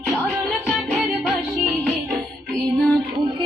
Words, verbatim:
সরল কাঠের বাঁশি হে বিনা ফুঁকে